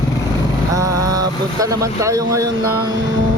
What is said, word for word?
Uh, punta naman tayo ngayon ng